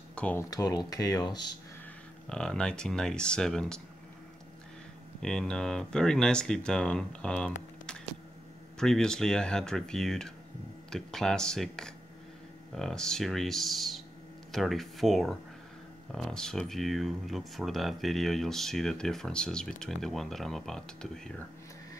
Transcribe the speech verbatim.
called Total Chaos, uh, nineteen ninety-seven, and uh, very nicely done. Um, previously I had reviewed the classic uh, series thirty-four, uh, so if you look for that video you'll see the differences between the one that I'm about to do here.